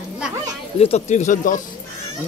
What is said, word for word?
ये तो तीन सौ दस